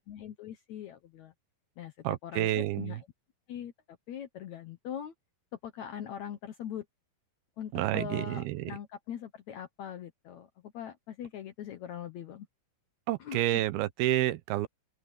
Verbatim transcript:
punya intuisi aku bilang. Nah, setiap orang Oke. itu punya intuisi, tapi tergantung kepekaan orang tersebut untuk, eee, Lagi. menangkapnya seperti apa gitu. Aku pa pasti kayak gitu sih kurang lebih, Bang. Oke, berarti kalau